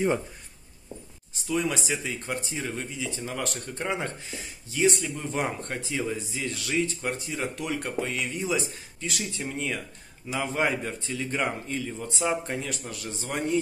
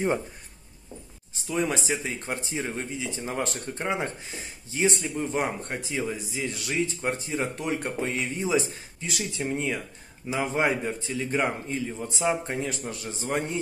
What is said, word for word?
Стоимость этой квартиры вы видите на ваших экранах. Если бы вам хотелось здесь жить, квартира только появилась, пишите мне на Viber, Telegram или WhatsApp, конечно же, звоните.